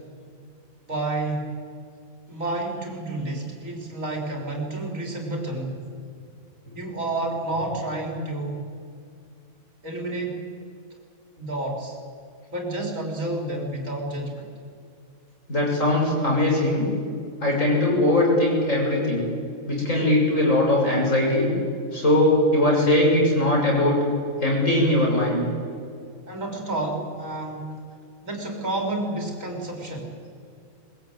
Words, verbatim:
by my to-do list. It's like a mental reset button. You are not trying to eliminate thoughts, but just observe them without judgment. That sounds amazing. I tend to overthink everything, which can lead to a lot of anxiety. So, you are saying it's not about emptying your mind. And not at all. Um, that's a common misconception.